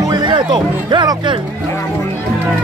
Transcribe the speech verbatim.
Willy Gueto, ¿qué es lo que?